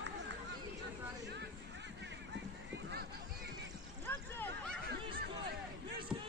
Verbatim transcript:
Jacek! Niżej! Niżej!